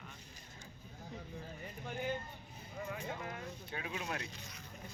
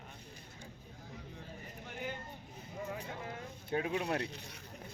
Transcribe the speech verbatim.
చెడుగుడు మరి